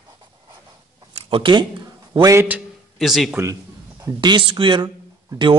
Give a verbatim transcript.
Okay, weight is equal d square divided